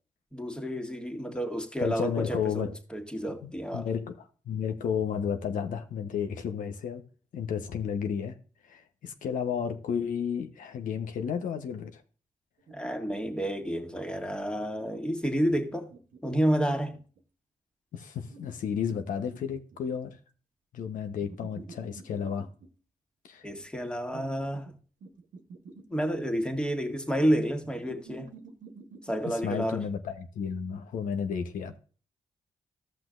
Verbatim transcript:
दूसरे इजी मतलब उसके अच्छा, अलावा मेरे कुछ को वो एपिसोड्स पे चीजें होती हैं और। मेरे को मेरे को वो मत बता ज़्यादा, मैं देख लूँगा इसे अब, इंटरेस्टिंग लग रही है। इसके अलावा और कोई गेम खेल रहा है तो आजकल फिर? आ, नहीं बे, गेम्स वगैरह ये सीरीज ही देखता हूँ, उन्हीं में मजा आ रहा है। सीरीज बता दे फिर एक कोई और जो मैं देख पाऊँ अच्छा इसके अलावा। इसके अलावा मैं तो रिसेंटली ये देखी थी, स्माइल देख ले, स्माइल भी अच्छी है, साइकोलॉजिकल स्माइल और। तूने बताई थी हाँ, वो मैंने देख लिया।